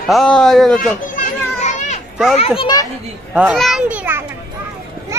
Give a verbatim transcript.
हाँ ये तो चल चल हाँ